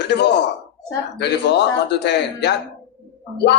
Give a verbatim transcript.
twenty-four twenty-four one to ten ยัด